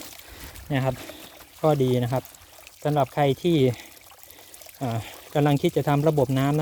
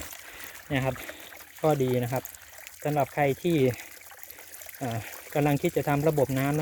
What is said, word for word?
นะครับก็ดีนะครับสำหรับใครที่กำลังคิดจะทำระบบน้ำ